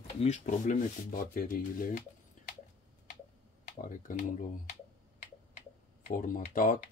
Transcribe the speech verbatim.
mici probleme cu bateriile. Pare că nu l-au formatat.